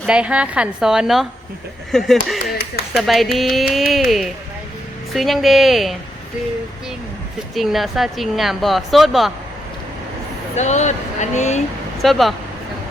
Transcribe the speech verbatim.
ได้ห้าขันซ้อนเนาะสบายดีซื้อยังเดซื้อจริงซื้อจริงเนาะเศร้าจริงงามบ่โสดบ่โสดอันนี้โสดบ่